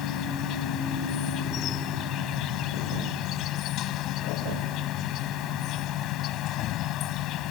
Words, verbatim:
(no speech)